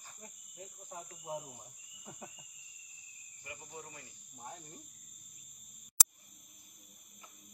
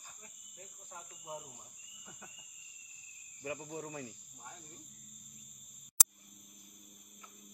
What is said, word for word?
Nih kok satu buah rumah. Berapa buah rumah ini? Lumayan ini.